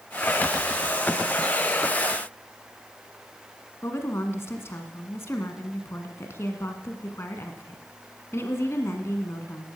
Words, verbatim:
Over the long-distance telephone, Mister Marvin reported that he had bought the required outfit, and it was even then being loaded on